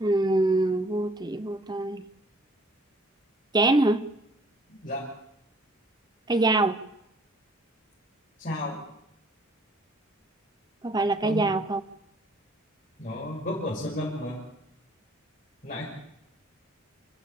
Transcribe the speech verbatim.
Ừm, vô tỷ vô tay. Chén hả? Dạ. Cây dao. Sao? Có phải là cây Không, dao không? nó gốc ở Sơn Lâm mà. Nãy